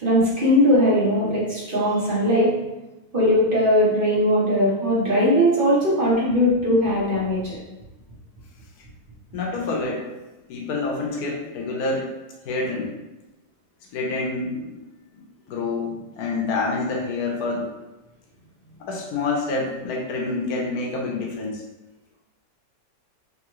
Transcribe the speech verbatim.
From skin to hair, you know, like strong sunlight, polluted rainwater, or dry winds also contribute to hair damage. Not to forget, people often skip regular hair trimming. Split end grow and damage the hair further. A small step like trimming can make a big difference.